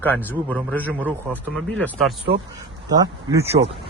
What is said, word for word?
з вибором режиму руху автомобіля, старт-стоп та лючок.